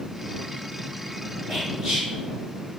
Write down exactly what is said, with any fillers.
H